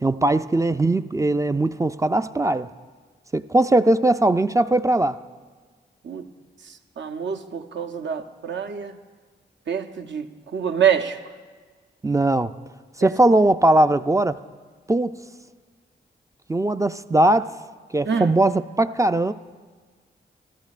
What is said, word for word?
É um país que ele é rico, ele é muito famoso por causa das praias. Você com certeza conhece alguém que já foi para lá. Putz, famoso por causa da praia, perto de Cuba, México. Não. Você falou uma palavra agora, putz, que uma das cidades que é hum. famosa pra caramba,